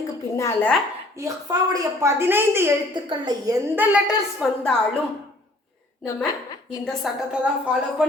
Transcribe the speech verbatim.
பின்னால இஃபாவுடைய பதினைந்து எழுத்துக்கள்ல எந்த லெட்டர்ஸ் வந்தாலும் நம்ம இந்த சட்டத்தை தான் ஃபாலோ பண்ண